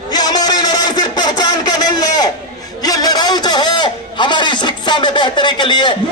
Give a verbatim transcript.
ये हमारी लड़ाई सिर्फ पहचान का नहीं है, ये लड़ाई जो है हमारी शिक्षा में बेहतरी के लिए